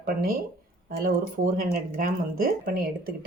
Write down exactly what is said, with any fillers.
பண்ணி அதில் ஒரு ஃபோர் ஹண்ட்ரட் கிராம் வந்து பண்ணி எடுத்துக்கிட்டேன்.